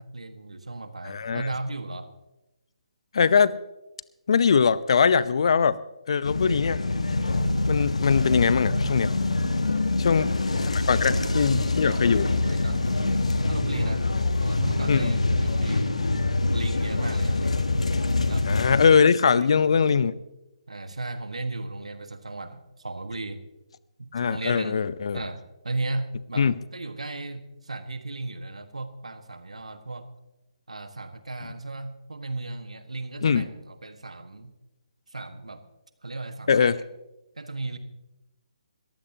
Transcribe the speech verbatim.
เรียนอยู่ช่วงมปลายอ่แล้วดัาบอยู่เหรอเออก็ไม่ได้อยู่หรอกแต่ว่าอยากรู้ว่าแบบเออลบบุรีเนี่ยมันมันเป็นยังไงบ้างอะช่วงเนี้ยช่วงสมัยก่อนก็ได้ที่ที่เราเคยอยู่ช่วงลบบุรีนะตอนอืมนี้ลิงเยอะมากเลยอ่าเออได้ข่าวเรื่องเรื่องลิงอ่าใช่ผมเรียนอยู่โรงเรียนประจำจังหวัดของลบบุรีอ่าโรงเรีเออยนหนึ่งเออเอออ่าแล้วทีเนี้ยแบบอืมก็อยู่ใกล้สถานที่ที่ลิงอยู่เลยนะพวกปางสามยอดพวกอ่าสามพระการใช่ไหมพวกในเมืองอย่างเงี้ยลิงก็จะอืมแบ่งออกเป็นสามสามแบบเขาเรียกว่าอะไรสามเออเออประเภทก็จะมีลิง